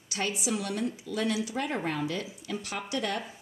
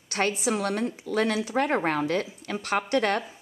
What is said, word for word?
tied some lemon, linen thread around it, and popped it up